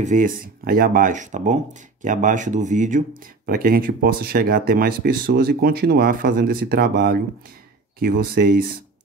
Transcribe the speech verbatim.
inscrever-se aí abaixo, tá bom? Que é abaixo do vídeo, para que a gente possa chegar até mais pessoas e continuar fazendo esse trabalho que vocês